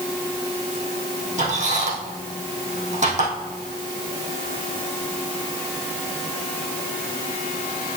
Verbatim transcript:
(no speech)